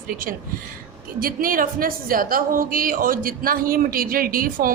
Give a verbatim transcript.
friction, जितनी roughness ज़्यादा होगी और जितना ही मटेरियल डी फॉर्म